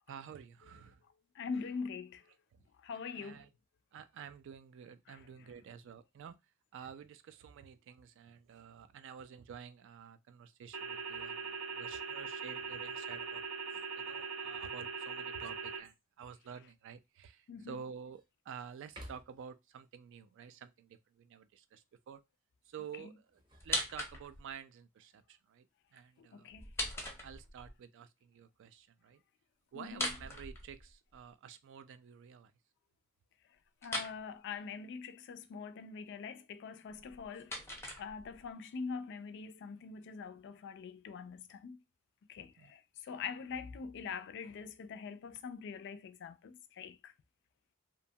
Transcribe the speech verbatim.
Uh, how are you? I'm doing great. How are you? I, I I'm doing good. I'm doing great as well. You know, uh, we discussed so many things, and uh, and I was enjoying uh conversation with you, and uh, you were sh- you were sharing your insight about you know uh, about so many topic, and I was learning, right? So uh, let's talk about something new, right? Something different we never discussed before. So Okay. uh, let's talk about minds and perception, right? And uh, Okay. I'll start with asking you a question, right? Why our memory tricks uh, us more than we realize? Uh, our memory tricks us more than we realize because, first of all, uh, the functioning of memory is something which is out of our league to understand. Okay. So, I would like to elaborate this with the help of some real life examples. Like,